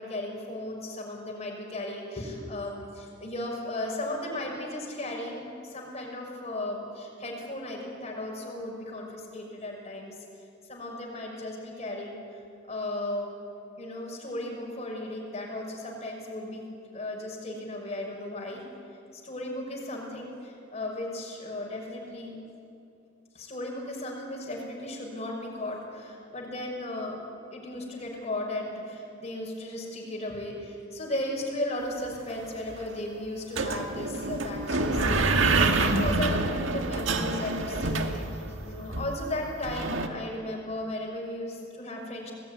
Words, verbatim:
carrying phones, some of them might be carrying um, ear, uh, some of them might be just carrying some kind of uh, headphone. I think that also would be confiscated at times. Some of them might just be carrying uh, you know storybook for reading. That also sometimes would be uh, just taken away. I don't know why. Storybook is something uh, which uh, definitely storybook is something which definitely should not be caught, but then uh, it used to get caught and they used to just take it away. So there used to be a lot of suspense whenever they used to have this uh, also that time I remember whenever we used to have French